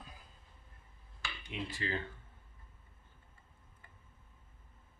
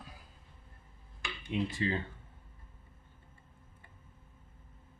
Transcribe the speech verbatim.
into